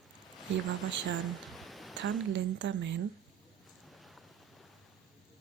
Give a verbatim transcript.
i va baixant tan lentament